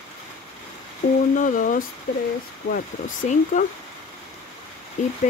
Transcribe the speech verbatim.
uno, dos, tres, cuatro, cinco y